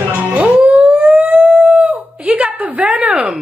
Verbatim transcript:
Ooh, he got the venom.